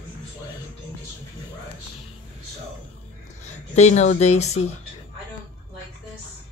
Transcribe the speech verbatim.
before everything gets computerized. So they know Daisy.